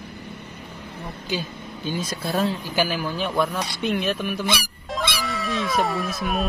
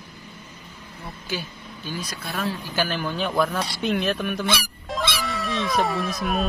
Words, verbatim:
Oke, ini sekarang ikan Nemonya warna pink ya teman-teman. Ini sabunnya semua.